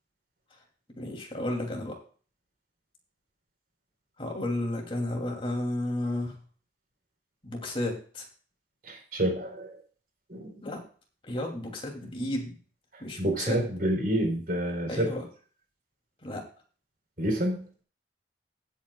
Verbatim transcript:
مش هقول لك انا بقى هقول لك انا بقى بوكسات. شبه. لا، ياض بوكسات بالايد، مش بوكسات بوكسات. بالايد، آه، ست. ايوه. لا. ليسا.